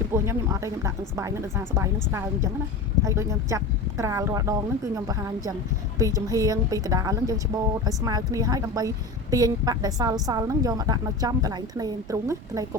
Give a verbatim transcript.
ពួកខ្ញុំខ្ញុំអត់ទេខ្ញុំដាក់នឹងស្បែកនឹងដោយសារស្បែកនឹងស្ដើងអញ្ចឹងណាហើយដូចខ្ញុំចាប់ក្រាលរាល់ដងហ្នឹងគឺខ្ញុំបង្ហាញអញ្ចឹងពីចំហៀងពីកដាលហ្នឹងយើងច្បូតឲ្យស្មើគ្នាហើយដើម្បីទាញបាក់ដែលសល់សល់ហ្នឹងយកមកដាក់នៅចំកន្លែងធ្នេរទ្រូងធ្នេរគប់